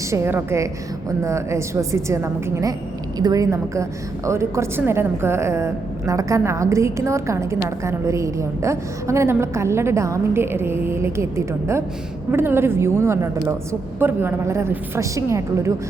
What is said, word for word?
ഷെയറൊക്കെ ഒന്ന് ശ്വസിച്ച് നമുക്കിങ്ങനെ ഇതുവഴി നമുക്ക് ഒരു കുറച്ച് നേരം നമുക്ക് നടക്കാൻ ആഗ്രഹിക്കുന്നവർക്കാണെങ്കിൽ നടക്കാനുള്ളൊരു ഏരിയ ഉണ്ട്. അങ്ങനെ നമ്മൾ കല്ലട ഡാമിൻ്റെ ഒരു ഏരിയയിലേക്ക് എത്തിയിട്ടുണ്ട്. ഇവിടെ നിന്നുള്ളൊരു വ്യൂ എന്ന് പറഞ്ഞിട്ടുണ്ടല്ലോ, സൂപ്പർ വ്യൂ ആണ്. വളരെ റിഫ്രഷിംഗ് ആയിട്ടുള്ളൊരു